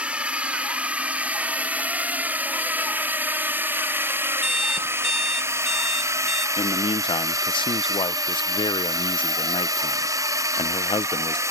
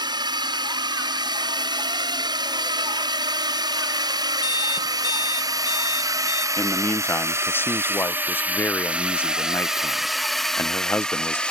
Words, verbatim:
In the meantime, Cassim's wife was very uneasy when night came, and her husband was